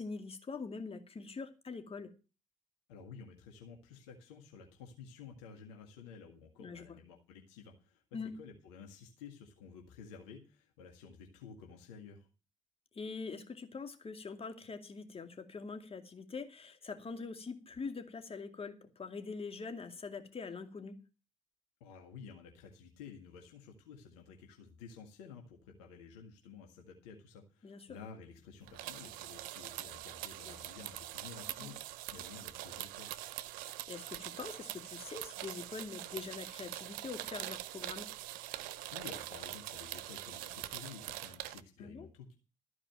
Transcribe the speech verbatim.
enseigner l'histoire ou même la culture à l'école? Alors oui, on mettrait sûrement plus l'accent sur la transmission intergénérationnelle ou encore Ouais, bah, je la vois. mémoire collective, hein. En fait, Mmh. l'école, elle pourrait insister sur ce qu'on veut préserver, voilà, si on devait tout recommencer ailleurs. Et est-ce que tu penses que si on parle créativité, hein, tu vois, purement créativité, ça prendrait aussi plus de place à l'école pour pouvoir aider les jeunes à s'adapter à l'inconnu? Oh, alors oui, hein, la créativité et l'innovation surtout, ça deviendrait quelque chose d'essentiel hein, pour préparer les jeunes justement à s'adapter à tout ça. Bien sûr. L'art et l'expression personnelle pourraient aussi aider à garder le lien entre générations, mais rien d'être trop fort. Et est-ce que tu penses, est-ce que tu sais si les écoles mettent déjà la créativité au cœur de leur programme? Oui, alors par exemple, il y a des écoles comme Montessori ou qui sont aussi Ah bon? expérimentaux